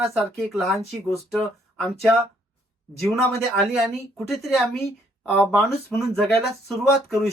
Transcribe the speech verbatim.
सारखी एक लहानशी गोष्ट आमच्या जीवनामध्ये आली आणि कुठेतरी आम्ही माणूस म्हणून जगायला सुरुवात करू